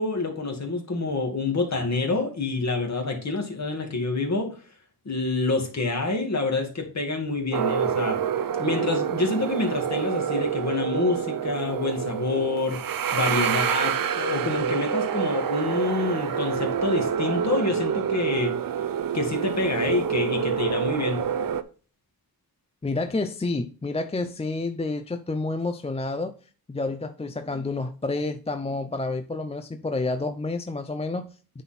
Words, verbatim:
lo conocemos como un botanero y la verdad aquí en la ciudad en la que yo vivo, los que hay, la verdad es que pegan muy bien, ¿eh? O sea, mientras, yo siento que mientras tengas así de que buena música, buen sabor, variedad, o como que metas como un concepto distinto, yo siento que, que sí te pega, ¿eh? Y que, y que te irá muy bien. Mira que sí, mira que sí, de hecho estoy muy emocionado. Ya ahorita estoy sacando unos préstamos para ver por lo menos si por allá dos meses más o menos